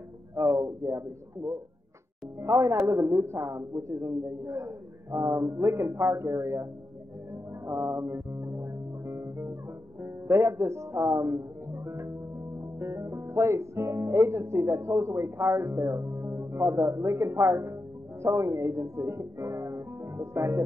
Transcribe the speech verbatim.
Oh, yeah. But, Holly and I live in Newtown, which is in the um, Lincoln Park area. Um, they have this um, place, agency that tows away cars there, called the Lincoln Park Towing Agency.